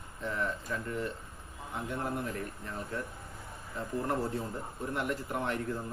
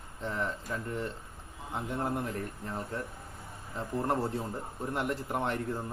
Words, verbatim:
രണ്ട് അംഗങ്ങളെന്ന നിലയിൽ ഞങ്ങൾക്ക് പൂർണ്ണ ബോധ്യമുണ്ട് ഒരു നല്ല ചിത്രമായിരിക്കുമെന്ന്